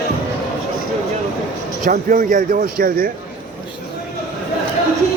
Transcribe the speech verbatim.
Şampiyon geldi, hoş geldi.